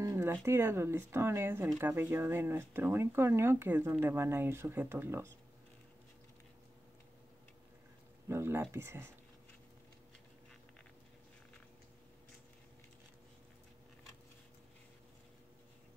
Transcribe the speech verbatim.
las tiras, los listones, el cabello de nuestro unicornio, que es donde van a ir sujetos los, los lápices.